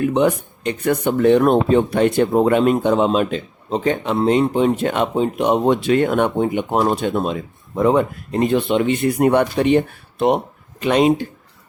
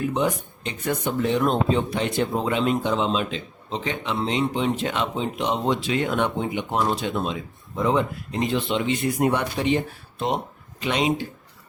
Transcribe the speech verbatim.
Field બસ access સબ લેયરનો ઉપયોગ થાય છે પ્રોગ્રામિંગ કરવા માટે. ઓકે, આ મેઇન પોઈન્ટ છે. આ પોઈન્ટ તો આવવો જ જોઈએ અને આ પોઈન્ટ લખવાનો છે તમારે, બરાબર. એની જો સર્વિસીસની વાત કરીએ તો ક્લાયન્ટ